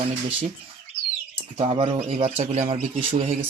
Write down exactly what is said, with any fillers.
অনেক বেশি। তো আবারও এই বাচ্চাগুলি আমার বিক্রি শুরু হয়ে গেছে।